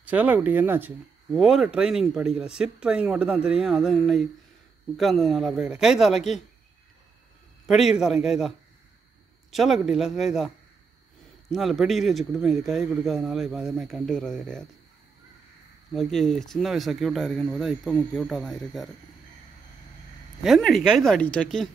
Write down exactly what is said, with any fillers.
செல்லக்குட்டி என்னாச்சு? ஒரு ட்ரைனிங் படிக்கல, சிட் ட்ரைனிங் மட்டும் தான் தெரியும். அதுவும் இன்னைக்கு உட்கார்ந்ததுனால அப்படியே கிடையாது. கைதா லக்கி, பெடிகிரி தரேன் கைதா. செல்லக்குட்டியில் கைதா, அதனால் பெடிகிரி வச்சு கொடுப்பேன். இது கை கொடுக்காதனால இப்போ அதே மாதிரி கண்டுக்கிறது கிடையாது. லக்கி சின்ன வயசாக க்யூட்டாக இருக்குன்னு போதா இப்போவும் க்யூட்டாக தான் இருக்கார். என்னடி கைதா அடி சக்கி?